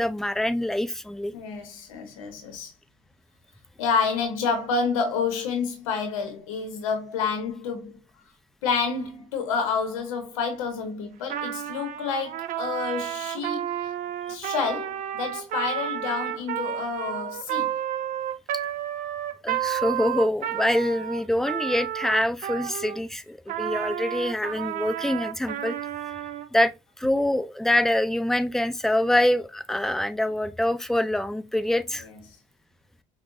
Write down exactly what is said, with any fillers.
the marine life only. Yes, yes, yes, yes. Yeah, in a Japan, the ocean spiral is the plan to planned to uh, houses of five thousand people. It's look like a she shell that spiral down into a sea. So while we don't yet have full cities, we already having working example that prove that a human can survive uh, underwater for long periods. Yes.